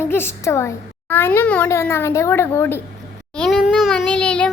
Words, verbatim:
എനിക്കിഷ്ടമായി. ഞാനും ഓടി വന്ന് അവൻ്റെ കൂടെ കൂടി. മീനൊന്നും വന്നില്ലെങ്കിലും